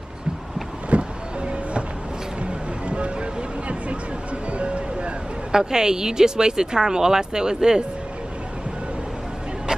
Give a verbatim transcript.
We're leaving at six fifteen. Okay, you just wasted time. All I said was this.